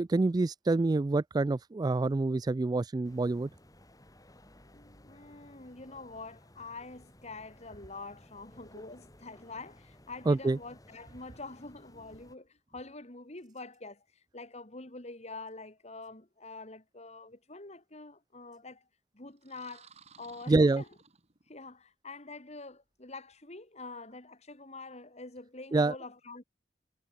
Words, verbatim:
Can you please tell me what kind of uh, horror movies have you watched in Bollywood? Mm, you know what? I scared a lot from a ghost. That's why I didn't Okay. watch that much of a Bollywood Hollywood movie. But yes, like a Bulbulaya, like um, uh, like uh, which one? Like uh, uh, that Bhutnath or Yeah, yeah, yeah, and that uh, Lakshmi, uh, that Akshay Kumar is uh, playing yeah. role of trans.